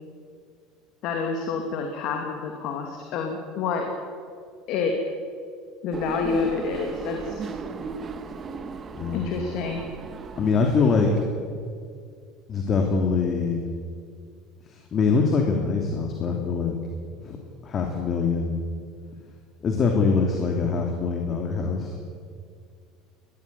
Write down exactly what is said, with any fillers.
that it was still for like half of the cost of what it, the value of it is. That's interesting. I mean, I feel like it's definitely, I mean, it looks like a nice house, but I feel like half a million. It definitely looks like a half a million dollar house.